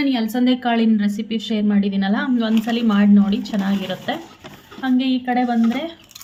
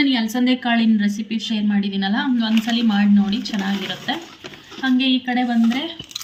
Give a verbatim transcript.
ನಾನು ಅಲಸಂದೆ ಕಾಳಿನ ರೆಸಿಪಿ ಶೇರ್ ಮಾಡಿದ್ದೀನಲ್ಲ, ಒಂದ್ಸಲಿ ಮಾಡಿ ನೋಡಿ, ಚೆನ್ನಾಗಿರುತ್ತೆ. ಹಾಗೆ ಈ ಕಡೆ ಬಂದರೆ